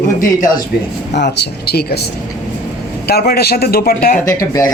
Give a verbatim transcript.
মধ্যে এটা আসবে। আচ্ছা ঠিক আছে। তারপর এটার সাথে দোপাট্টা, সাথে একটা ব্যাগ